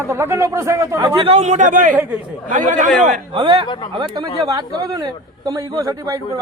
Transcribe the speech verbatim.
લગ્નનો પ્રસંગ હતો હજી કહું મોટા ભાઈ હવે હવે તમે જે વાત કરો છો ને તમે ઈગો સર્ટિફાઈડ